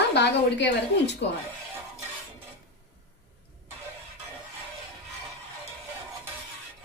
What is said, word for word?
బాగా ఉడికే వరకు ఉంచుకోవాలి.